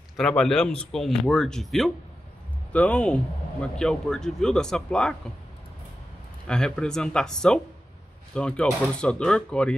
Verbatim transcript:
trabalhamos com um board view. Então, aqui é o board view dessa placa, a representação. Então aqui ó, o processador Core